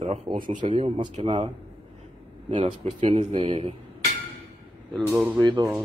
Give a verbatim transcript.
trabajo sucedió más que nada de las cuestiones de, de los ruidos